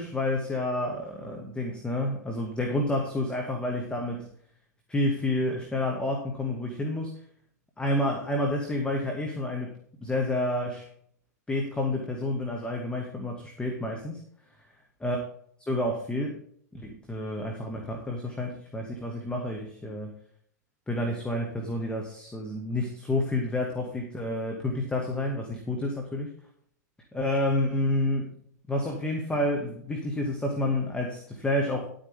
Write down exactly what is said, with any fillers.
weil es ja äh, Dings, ne? Also der Grund dazu ist einfach, weil ich damit viel, viel schneller an Orten komme, wo ich hin muss. Einmal, einmal deswegen, weil ich ja eh schon eine sehr, sehr spät kommende Person bin, also allgemein, ich komme immer zu spät meistens. Äh, sogar auch viel. Liegt äh, einfach an meinem Charakter wahrscheinlich. Ich weiß nicht, was ich mache. Ich äh, bin da nicht so eine Person, die das äh, nicht so viel Wert drauf legt, äh, pünktlich da zu sein, was nicht gut ist natürlich. Ähm, was auf jeden Fall wichtig ist, ist, dass man als The Flash auch